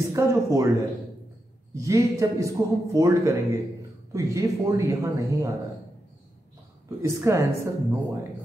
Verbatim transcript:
इसका जो फोल्ड है, ये जब इसको हम फोल्ड करेंगे तो ये फोल्ड यहां नहीं आ रहा है, तो इसका आंसर नो आएगा।